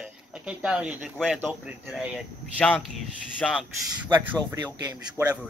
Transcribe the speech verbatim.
I can tell you, the grand opening today at Zonkies, Zonks, Retro Video Games, whatever it is.